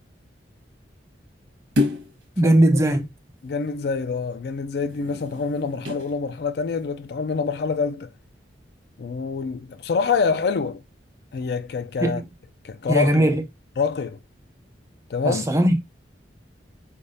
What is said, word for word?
جنة زايد. جنة زايد اه جنة زايد دي مثلا تاخد منها مرحلة أولى ومرحلة تانية، دلوقتي بتاخد منها مرحلة تالتة. وبصراحة هي حلوة، هي ك ك ك- هي كراقية، جميلة راقية. تمام. بس غالية.